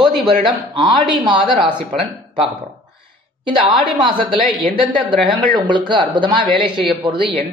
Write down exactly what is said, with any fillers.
ஜோதி வருடம் ஆடி மாத ராசி பலன் பார்க்க போறோம். இந்த ஆடி மாசத்துல எந்தெந்த கிரகங்கள் உங்களுக்கு அற்புதமா வேலை செய்ய போறது,